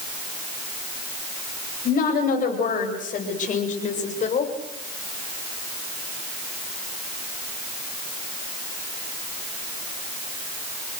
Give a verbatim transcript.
Not another word, said the changed Missus Biddle.